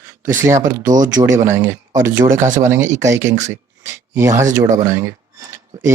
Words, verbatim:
तो इसलिए यहाँ पर दो जोड़े बनाएंगे, और जोड़े कहाँ से बनेंगे, इकाई के अंक से, यहाँ से जोड़ा बनाएंगे। तो